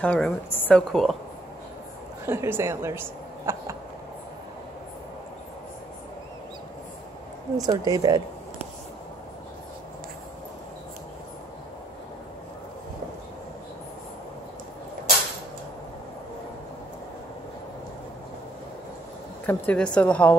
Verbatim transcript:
hotel room. It's so cool. There's antlers. There's our day bed. Come through this little hallway.